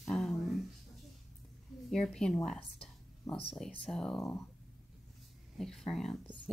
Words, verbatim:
um, European West, mostly, so like France.